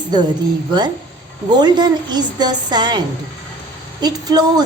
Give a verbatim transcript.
the river, golden is the sand. It flows